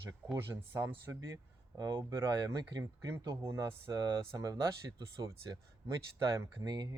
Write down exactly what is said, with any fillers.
Кожен сам собі обирає. Ми, крім, крім того, у нас саме в нашій тусовці ми читаємо книги.